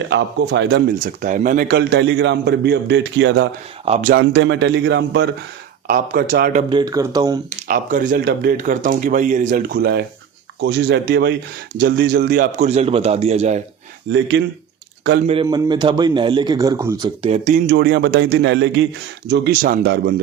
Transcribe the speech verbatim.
आपको फायदा मिल सकता है। मैंने कल टेलीग्राम पर भी अपडेट किया था, आप जानते हैं मैं टेलीग्राम पर आपका चार्ट अपडेट करता हूँ, आपका रिजल्ट अपडेट करता हूँ कि भाई ये रिजल्ट खुला है। कोशिश रहती है भाई जल्दी जल्दी आपको रिजल्ट बता दिया जाए, लेकिन कल मेरे मन में था भाई नैले के घर खुल सकते हैं। तीन जोड़ियां बताई थी नैले की जो कि शानदार बन रही।